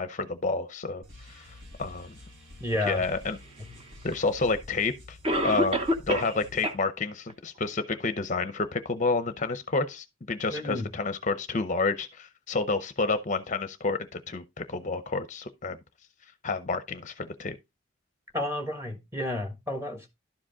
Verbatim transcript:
for the ball. So um, yeah, yeah, and there's also like tape. Uh, they'll have like tape markings specifically designed for pickleball on the tennis courts, just because mm-hmm. the tennis court's too large. So they'll split up one tennis court into two pickleball courts and have markings for the tape. Oh, right. Yeah. Oh, that's